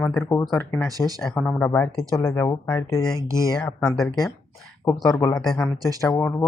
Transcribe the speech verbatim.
আমাদের কবুতর কিনা শেষ। এখন আমরা বাড়িতে চলে যাব। বাড়িতে গিয়ে আপনাদেরকে কবুতরগুলা দেখানোর চেষ্টা করব।